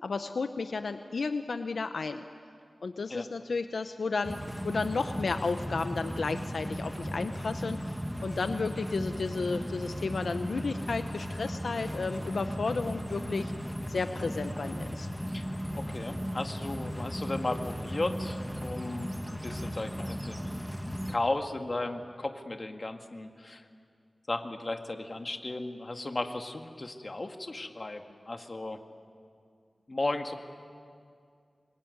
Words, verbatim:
aber es holt mich ja dann irgendwann wieder ein. Und das Ja. ist natürlich das, wo dann wo dann noch mehr Aufgaben dann gleichzeitig auf mich einprasseln und dann wirklich diese diese dieses Thema dann Müdigkeit, Gestresstheit, ähm, Überforderung wirklich sehr präsent bei mir ist. Okay. Hast du hast du denn mal probiert, um ein bisschen, sage ich mal, in den Chaos in deinem Kopf mit den ganzen Sachen, die gleichzeitig anstehen, hast du mal versucht, das dir aufzuschreiben? Also morgens